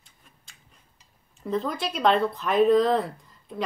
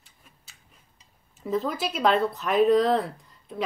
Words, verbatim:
근데 솔직히 말해서 과일은 좀